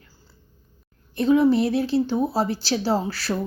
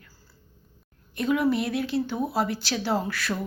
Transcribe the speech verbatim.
এগুলো মেয়েদের কিন্তু অবিচ্ছেদ্য অংশ।